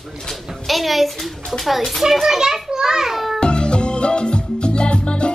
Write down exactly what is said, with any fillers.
Anyways, we'll probably see you. Guess what?